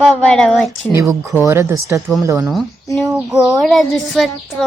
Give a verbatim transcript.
పడవచ్చు. నీవు ఘోర దుష్టత్వంలోను నువ్వు ఘోర దుష్టత్వం